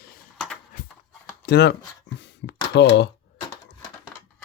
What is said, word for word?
Dyna... Co?